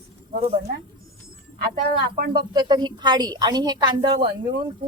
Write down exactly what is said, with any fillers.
बरोबर ना. आता आपण बघतोय तर ही खाडी आणि हे कांदळवन मिळून